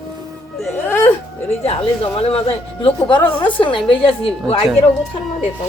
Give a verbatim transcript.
ओरै जाले जमाले माजाय लोक बारो न सोंनाय बाय जासि आइगेरावबो थार मादे